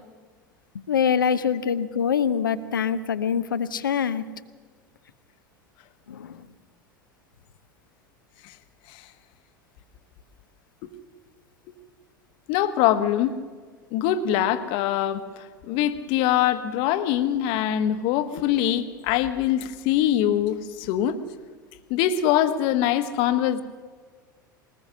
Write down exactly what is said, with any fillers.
Well, I should get going, but thanks again for the chat. No problem. Good luck uh, with your drawing, and hopefully, I will see you soon. This was the nice conversation.